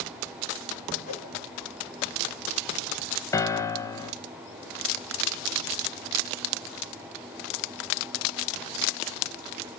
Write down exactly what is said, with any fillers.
(no speech)